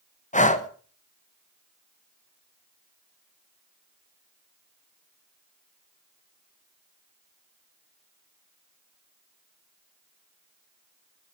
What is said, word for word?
(no speech)